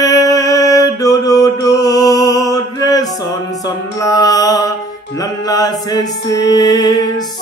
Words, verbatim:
do do do re son son la la la se se